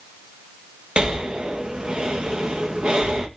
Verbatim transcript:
(no speech)